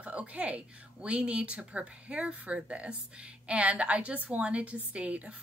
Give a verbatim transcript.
okay, we need to prepare for this. And I just wanted to state